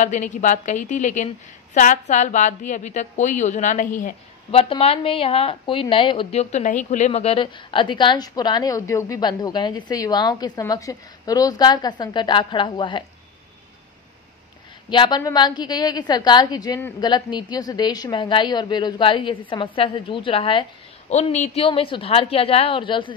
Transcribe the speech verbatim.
देने की बात कही थी, लेकिन सात साल बाद भी अभी तक कोई योजना नहीं है। वर्तमान में यहाँ कोई नए उद्योग तो नहीं खुले, मगर अधिकांश पुराने उद्योग भी बंद हो गए हैं, जिससे युवाओं के समक्ष रोजगार का संकट आ खड़ा हुआ है। ज्ञापन में मांग की गई है कि सरकार की जिन गलत नीतियों से देश महंगाई और बेरोजगारी जैसी समस्या से जूझ रहा है, उन नीतियों में सुधार किया जाए और जल्द से